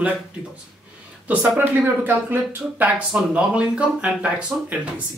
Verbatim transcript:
lakh fifty thousand. So separately we have to calculate tax on normal income and tax on L T C.